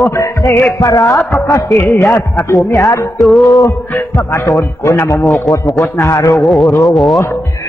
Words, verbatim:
Dahil para pagkasilya sa kumiyad to. Pagkatod ko na mumukot-mukot na harugo-rugo.